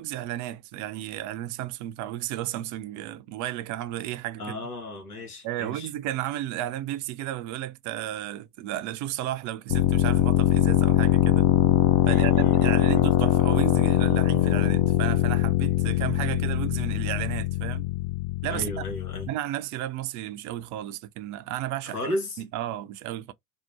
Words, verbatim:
ويجز اعلانات، يعني اعلان سامسونج بتاع ويجز اللي هو سامسونج موبايل اللي كان عامله ايه حاجه كده. اه ماشي آه، ويجز ماشي. كان عامل اعلان بيبسي كده وبيقول لك تا- لا لا، شوف صلاح لو كسبت مش عارف غطا في ازازه او حاجه كده. فالاعلان الاعلانين دول تحفه، هو ويجز لعيب في الاعلانات، فانا فانا حبيت كام حاجه كده الويجز من الاعلانات، فاهم. لا بس ايوه انا ايوه ايوه. انا عن نفسي راب مصري مش قوي خالص، لكن انا بعشق حاجه. خالص. اه مش قوي خالص.